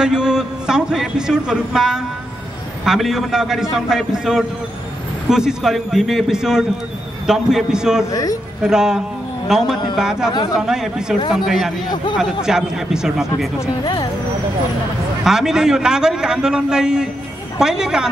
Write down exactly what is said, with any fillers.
यो चौथो एपिसोडको रूपमा हामीले योभन्दा अगाडि चौथो एपिसोड कोसिस गर्यौं धिमे एपिसोड डम्फु एपिसोड र नौमती बाजा बजाउने एपिसोड सँगै हामी आज च्याब्रुङ एपिसोडमा पुगेको छौं। हामीले यो नागरिक आन्दोलनलाई पहिलेका